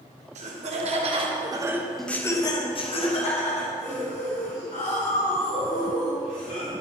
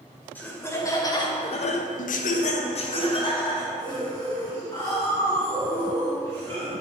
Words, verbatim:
(no speech)